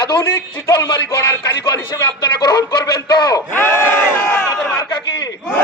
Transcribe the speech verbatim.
আধুনিক চিতলমারি গড়ার কারিগর হিসেবে আপনারা গ্রহণ করবেন তো? আপনাদের মার্কা কি?